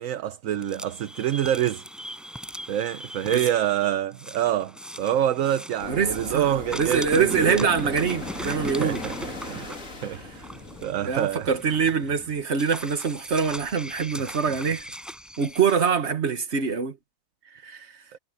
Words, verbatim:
هي اصل ال... اصل الترند ده رزق، فاهم؟ فهي اه فهو دولت يعني رزق رزقهم جاي رزق رزق الهبل على المجانين زي ما بيقولوا. يا فكرتين ليه بالناس دي؟ خلينا في الناس المحترمه اللي احنا بنحب نتفرج عليها. والكوره طبعا بحب الهستيري قوي.